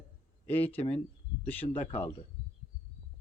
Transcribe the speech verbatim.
eğitimin dışında kaldı.